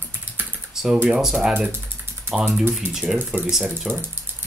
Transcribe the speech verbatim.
So we also added undo feature for this editor.